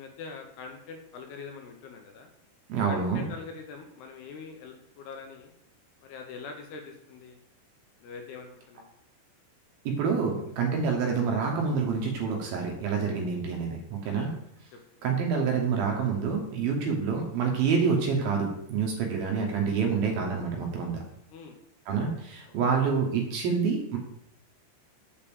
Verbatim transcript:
ఈ మధ్య content algorithm అని వింటున్నాం గదా! అవును. కంటెంట్ అల్గారిథం మనం ఏమి ఎల్ చూడాలని మరి అది ఎలా డిసైడ్ చేస్తుంది? నువ్వైతే ఏమనుకుంటున్నావు? ఇప్పుడు కంటెంట్ అల్గారిథం రాకముందుల గురించి చూడొకసారి ఎలా జరిగింది ఏంటి అనేది. ఓకేనా? చెప్పు. కంటెంట్ అల్గారిథం రాకముందు యూట్యూబ్‌లో మనకి ఏది వచ్చేది కాదు. న్యూస్ ఫీడ్‌లు గాని అట్లాంటివి ఏమి ఉండేవి కాదన్నమాట మొత్తం అంతా. హ్మ్. అవునా? వాళ్ళు ఇచ్చింది